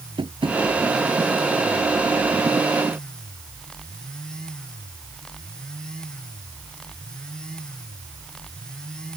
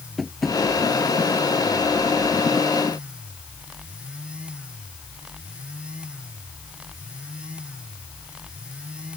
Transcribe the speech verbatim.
(no speech)